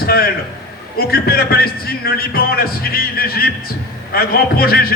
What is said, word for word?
Israël, occuper la Palestine, le Liban, la Syrie, l'Égypte, un grand projet